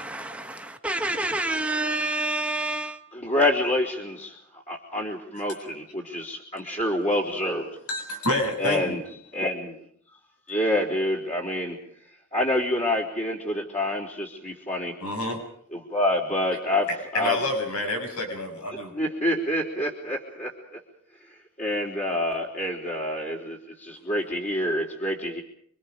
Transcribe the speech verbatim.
Congratulations on your promotion, which is, I'm sure, well deserved. Man, and and yeah, dude. I mean, I know you and I get into it at times just to be funny, mm-hmm. but but I've and I've, I love it, man. Every second of it, I do. and uh, and uh, it's, it's just great to hear. It's great to hear.